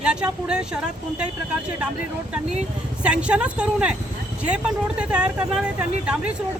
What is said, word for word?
याच्या पुढे शहरात कोणत्याही प्रकारचे डांबरी रोड त्यांनी सँक्शनच करू नये. जे पण रोड ते तयार करणार आहे त्यांनी डांबरीच रोड